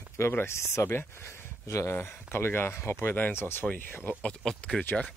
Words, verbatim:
Wyobraź sobie, że kolega, opowiadając o swoich od, odkryciach,